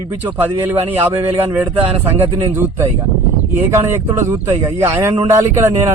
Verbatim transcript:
పిలిపించి పదివేలు కానీ యాభై వేలు కానీ పెడితే ఆయన సంగతి నేను చూస్తా. ఇక ఏ కాని వ్యక్తుల్లో చూస్తా. ఇక ఆయన ఉండాలి ఇక్కడ నేను